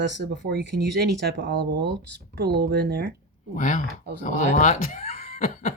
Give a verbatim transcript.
This before you can use any type of olive oil. Just put a little bit in there. Wow, that was a, that was a lot.